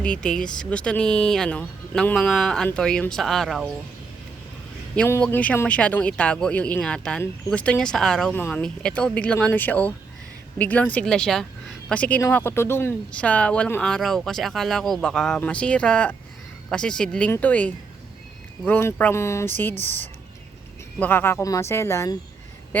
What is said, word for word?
details. Gusto ni ano ng mga anthurium sa araw. Yung wag niyo siya masyadong itago, yung ingatan. Gusto niya sa araw, mga mi. Ito biglang ano siya oh. Biglang sigla siya. Kasi kinuha ko to dun sa walang araw kasi akala ko baka masira. Kasi seedling to eh. Grown from seeds. Baka kakumaselan.